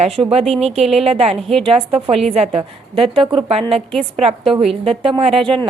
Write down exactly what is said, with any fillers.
शुभ दिनी केलेलं दान हे जास्त फली जातं. दत्तकृपा नक्कीच प्राप्त होईल. दत्त महाराजांना